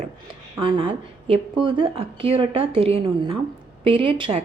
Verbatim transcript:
ஆனால் எப்போது அக்யூரேட்டாக தெரியணும்னா பீரியட் ட்ராக்